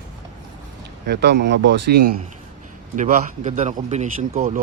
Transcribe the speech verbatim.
Ito mga bossing, di ba? Ganda ng combination color.